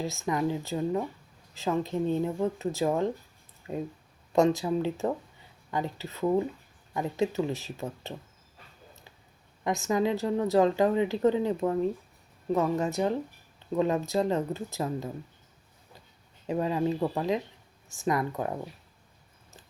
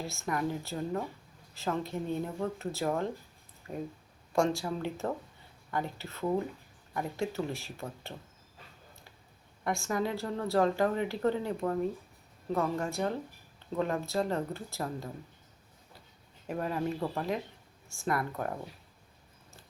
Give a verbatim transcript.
স্নানের জন্য সঙ্গে নিয়ে নেব একটু জল, পঞ্চামৃত, আরেকটি ফুল, আরেকটি তুলসী পত্র। আর স্নানের জন্য জলটাও রেডি করে নেব আমি, গঙ্গা জল, গোলাপ জল, অগরু, চন্দন। এবার আমি গোপালের স্নান করাবো।